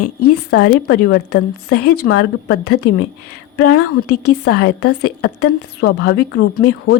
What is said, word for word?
ये सारे परिवर्तन सहज मार्ग पद्धति में प्राणाहुति की सहायता से अत्यंत स्वाभाविक रूप में हो